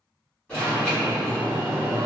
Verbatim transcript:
(no speech)